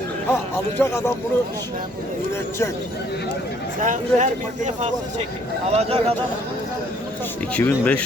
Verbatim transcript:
Ha, alacak adam bunu üretecek. Sen her bildiğin fazla çek. Alacak adam iki bin beş